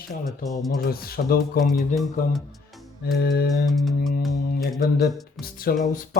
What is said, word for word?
ale to może z Shadowką jedynką, jak będę strzelał z